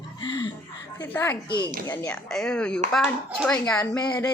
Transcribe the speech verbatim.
พี่ต้าเก่งอ่ะเนี่ยเอออยู่บ้านช่วยงานแม่ได้